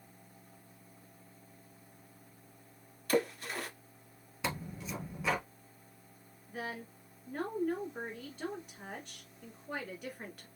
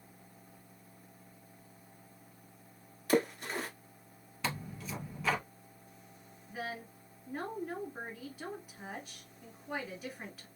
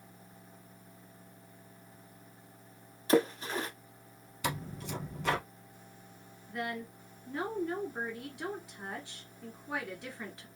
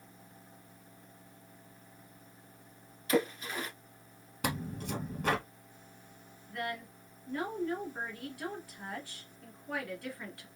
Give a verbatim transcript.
Then, no, no, Bertie, don't touch, in quite a different